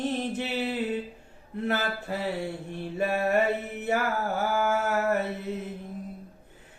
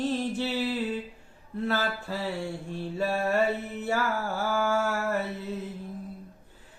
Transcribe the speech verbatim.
जे नाथ हिलैया